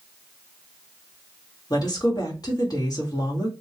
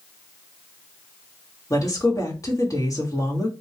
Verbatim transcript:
Let us go back to the days of long ago.